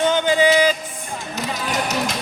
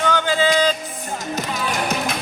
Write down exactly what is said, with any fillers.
Love it.